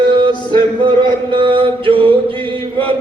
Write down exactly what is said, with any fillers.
ਸਿਮਰਨ ਜੋ ਜੀਵਨ